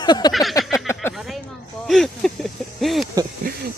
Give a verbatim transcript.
Maray man po.